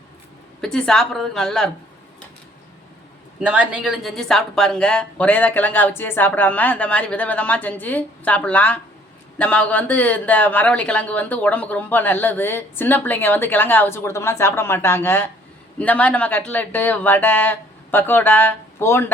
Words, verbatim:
பிச்சு சாப்பிட்றதுக்கு நல்லாயிருக்கும். இந்த மாதிரி நீங்களும் செஞ்சு சாப்பிட்டு பாருங்கள். ஒரேதான் கிழங்கா வச்சே சாப்பிடாம இந்த மாதிரி விதவிதமாக செஞ்சு சாப்பிட்லாம். நமக்கு வந்து இந்த மரவள்ளி கிழங்கு வந்து உடம்புக்கு ரொம்ப நல்லது. சின்ன பிள்ளைங்க வந்து கிழங்கா வச்சு கொடுத்தோம்னா சாப்பிட மாட்டாங்க. இந்த மாதிரி நம்ம கட்லெட்டு, வடை, பக்கோடா, போண்டா